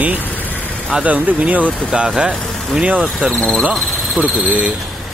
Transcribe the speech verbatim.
அதை வந்து விநியோகத்துக்காக விநியோகஸ்தர் மூலம் கொடுக்குது.